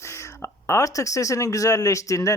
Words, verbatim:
Artık sesinin güzelleştiğinden